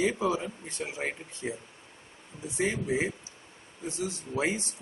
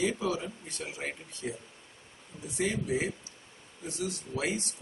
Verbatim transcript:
a power n, we shall write it here. In the same way, this is y square